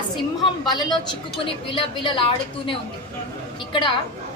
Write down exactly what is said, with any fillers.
సింహం వలలో చిక్కుకుని బిల బిలలాడుతూనే ఉంది. ఇక్కడ